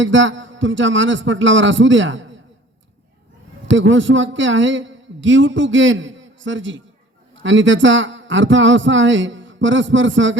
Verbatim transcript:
एकदा तुमच्या मानसपटलावर असू द्या। ते घोषवाक्य आहे गिव्ह टू गेन सरजी, आणि त्याचा अर्थ असा आहे परस्पर सहकार्य